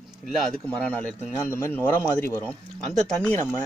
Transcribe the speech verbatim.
இல்லை அதுக்கு மறுநாள் எடுத்துங்க. அந்த மாதிரி நுர மாதிரி வரும். அந்த தண்ணியை நம்ம